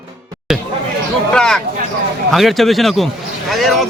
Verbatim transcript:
আগের চেয়ে বেশি না কম? আগের মতো